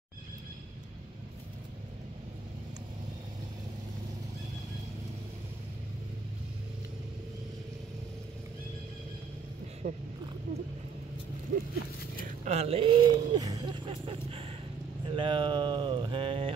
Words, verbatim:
Ali hello hai